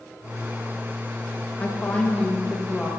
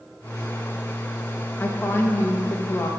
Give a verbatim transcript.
I can't use the clock.